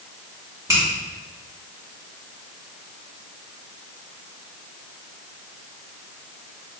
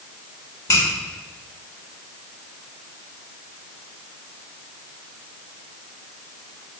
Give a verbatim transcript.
(no speech)